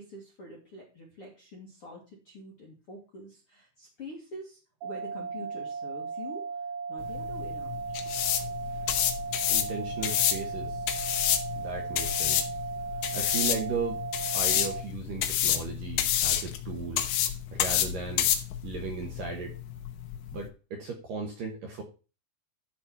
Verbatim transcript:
Spaces for reflection, solitude and focus. Spaces where the computer serves you, not the other way around. Intentional spaces. That makes sense. I feel like the idea of using technology as a tool rather than living inside it, but it's a constant effort